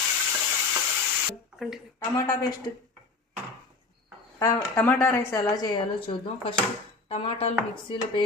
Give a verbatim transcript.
టమాటా paste టమాటా rice ఎలా చేయాలో చూద్దాం. ఫస్ట్ టమాటాలు మిక్సీలో